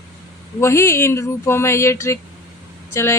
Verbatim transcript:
वही इन रूपों में ये ट्रिक चले